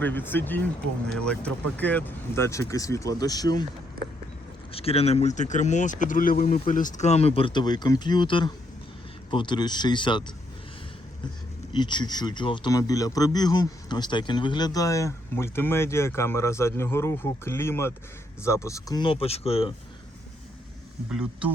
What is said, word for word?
Привід сидінь, повний електропакет, датчики світла дощу, шкіряне мультикермо з підрульовими пелюстками, бортовий комп'ютер. Повторюсь, шістдесят і чуть-чуть у автомобіля пробігу. Ось так він виглядає. Мультимедіа, камера заднього руху, клімат, запуск кнопочкою, Bluetooth.